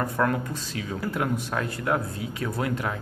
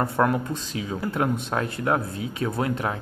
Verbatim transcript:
forma possível. Entra no site da Vic, eu vou entrar